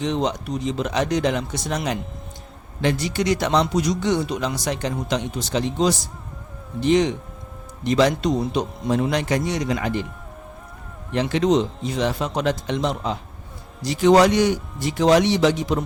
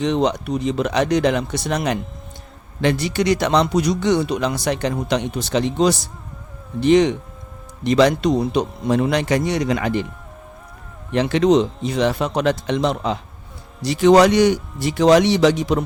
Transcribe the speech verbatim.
waktu dia berada dalam kesenangan. Dan jika dia tak mampu juga untuk langsaikan hutang itu sekaligus, dia dibantu untuk menunaikannya dengan adil. Yang kedua, idza faqadat al-mar'ah, jika wali jika wali bagi perempuan